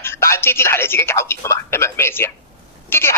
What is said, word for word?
但係 T T 係你自己搞掂啊嘛，你明唔明咩意思啊？ T T 係